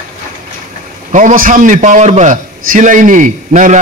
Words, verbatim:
Kau mau samni power ba silai ni na